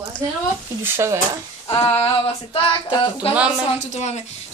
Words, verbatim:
Když je. A vlastně tak, a ukázala jsem vám, tu máme